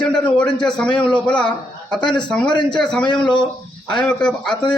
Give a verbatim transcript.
అలెగ్జాండర్ను ఓడించే సమయం లోపల అతన్ని సంహరించే సమయంలో ఆ యొక్క అతని